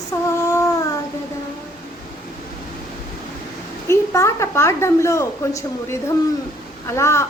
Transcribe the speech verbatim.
సాగదా. ఈ పాట పాడడంలో కొంచెం రిధం అలా